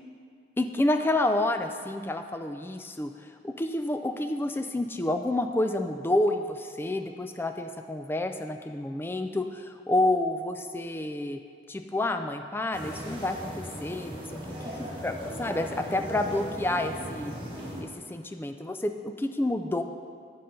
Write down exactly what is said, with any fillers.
E, e naquela hora, assim, que ela falou isso, o que que, vo, o que que você sentiu? Alguma coisa mudou em você depois que ela teve essa conversa naquele momento? Ou você, tipo, ah, mãe, para, isso não vai acontecer, isso aqui, sabe? Até para bloquear esse, esse sentimento. Você, o que que mudou